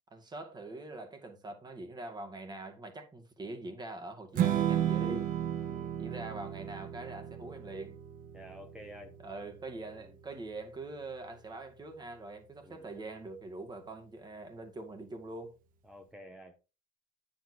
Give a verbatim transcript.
Anh search thử là cái concert nó diễn ra vào ngày nào, nhưng mà chắc chỉ diễn ra ở Hồ Chí Minh. Diễn ra vào ngày nào cái là anh sẽ hú em liền. Dạ yeah, ok anh. Ừ, có gì anh, có gì em cứ anh sẽ báo em trước ha, rồi em cứ sắp xếp thời gian được thì rủ vợ con em lên chung là đi chung luôn. Ok anh.